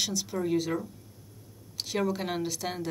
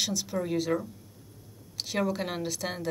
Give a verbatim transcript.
per user. Here we can understand that